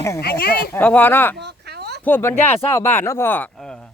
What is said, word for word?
ก็พอเนาะพวกปัญญาเศร้าบ้านเนาะพ่อ